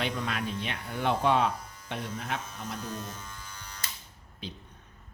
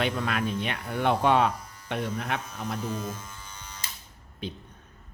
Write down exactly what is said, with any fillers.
ไปประมาณอย่างเงี้ยแล้วเราก็เติมนะครับเอามาดูปิด